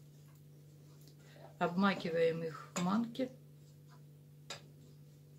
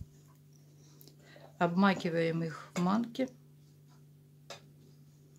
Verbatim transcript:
Обмакиваем их в манки.